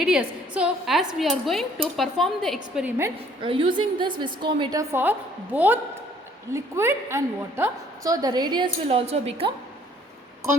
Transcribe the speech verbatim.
radius. So as we are going to perform the experiment uh, using this viscometer for both liquid and water, so the radius will also become